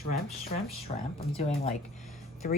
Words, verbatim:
shrimp, shrimp, shrimp. I'm doing like three